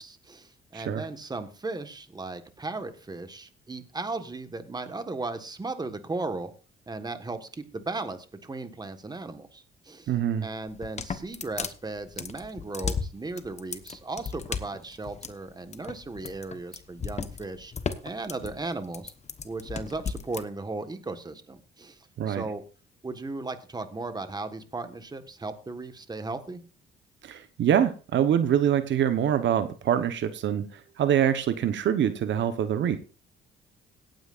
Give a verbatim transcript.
And Sure. then some fish, like parrotfish, eat algae that might otherwise smother the coral, and that helps keep the balance between plants and animals. Hmm. And then seagrass beds and mangroves near the reefs also provide shelter and nursery areas for young fish and other animals, which ends up supporting the whole ecosystem. Right. So, would you like to talk more about how these partnerships help the reef stay healthy? Yeah, I would really like to hear more about the partnerships and how they actually contribute to the health of the reef.